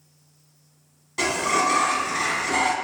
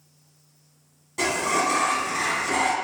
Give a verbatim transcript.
(no speech)